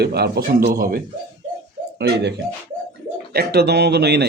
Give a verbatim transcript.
আর পছন্দও হবে। এই দেখেন একটা দামও কোনো ই নাই।